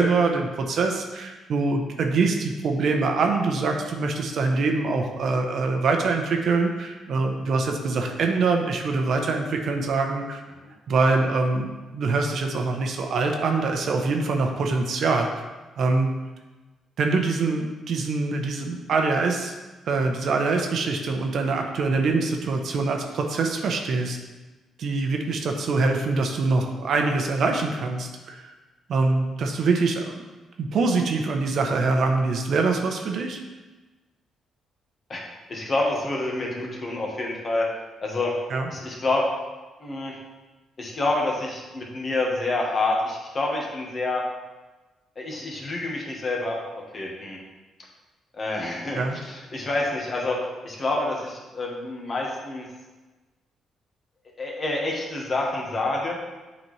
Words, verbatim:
selber den Prozess, du äh, gehst die Probleme an, du sagst, du möchtest dein Leben auch äh, äh, weiterentwickeln. Äh, du hast jetzt gesagt, ändern, ich würde weiterentwickeln sagen, weil ähm, du hörst dich jetzt auch noch nicht so alt an, da ist ja auf jeden Fall noch Potenzial. Ähm, wenn du diesen, diesen, diesen A D H S, äh, diese A D H S-Geschichte und deine aktuelle Lebenssituation als Prozess verstehst, die wirklich dazu helfen, dass du noch einiges erreichen kannst, ähm, dass du wirklich positiv an die Sache herangehst. Wäre das was für dich? Ich glaube, das würde mir gut tun, auf jeden Fall. Also ja. ich, ich glaube, ich glaube, dass ich mit mir sehr hart, ich, ich glaube, ich bin sehr, ich, ich lüge mich nicht selber. Okay, hm. äh, ja. Ich weiß nicht, also ich glaube, dass ich äh, meistens e- e- echte Sachen sage,